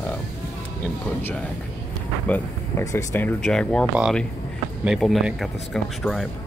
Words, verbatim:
uh, input jack. But like I say, standard Jaguar body, maple neck, got the skunk stripe.